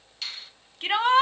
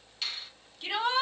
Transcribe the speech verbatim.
Get off!